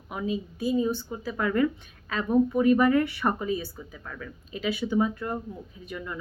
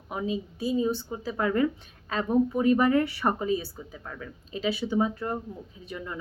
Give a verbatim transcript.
অনেক দিন ইউজ করতে পারবেন এবং পরিবারের সকলে ইউজ করতে পারবেন। এটা শুধুমাত্র মুখের জন্য না।